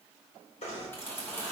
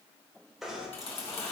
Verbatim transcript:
(no speech)